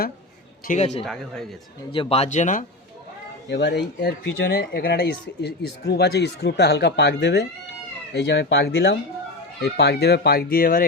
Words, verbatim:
ঠিক আছে, আগে হয়ে গেছে, এই যে বাজছে না। এবার এই এর পিছনে এখানে একটা স্ক্রু আছে, স্ক্রুটা হালকা পাক দেবে। এই যে আমি পাক দিলাম, এই পাক দেবে, পাক দিয়ে এবারে